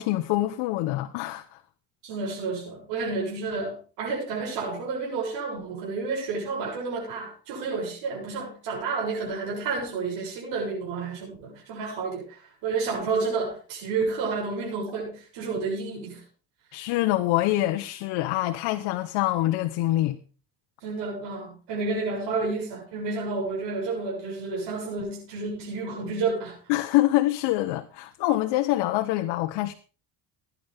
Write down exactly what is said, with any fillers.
挺丰富的。是的，是的，是的，我感觉就是，而且感觉小时候的运动项目，可能因为学校吧就那么大，就很有限，不像长大了你可能还在探索一些新的运动啊，还是什么的，就还好一点。我觉得小时候真的体育课还有那种运动会，就是我的阴影。是的，我也是，哎，太相像了我们这个经历。真的啊，感觉跟你聊得好有意思啊，就是没想到我们就有这么就是相似的，就是体育恐惧症啊。是的，那我们今天先聊到这里吧，我看是。